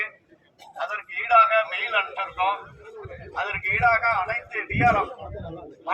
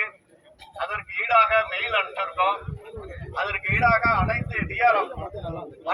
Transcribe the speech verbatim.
அதற்கு ஈடாக மெயில் அனுப்பிச்சிருக்கோம். அதற்கு ஈடாக அனைத்து டிஆர்எஃப்